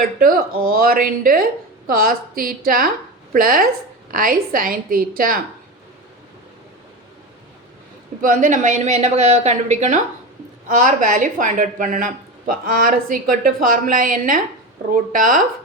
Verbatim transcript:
to r into cos theta plus I sin theta. இப்போ வந்து நம்ம இனிமே என்ன கண்டுபிடிக்கணும், r வேல்யூ ஃபைண்ட் அவுட் பண்ணணும். இப்போ r is equal to formula என்ன, root of